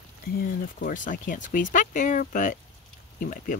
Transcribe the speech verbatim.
And of course I can't squeeze back there, but you might be able